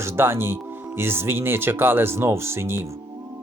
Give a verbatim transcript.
жданій із війни чекали знов синів.